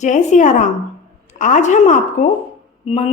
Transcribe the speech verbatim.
जय सिया राम। आज हम आपको मंग